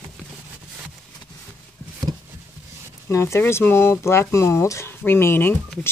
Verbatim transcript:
Now if there is mold, black mold remaining, which